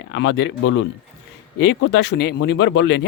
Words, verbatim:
আমাদের বলুন। এই কথা শুনে মুনিবর বললেন,